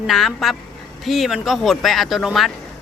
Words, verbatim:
น้ำปั๊บที่มันก็หดไปอัตโนมัติ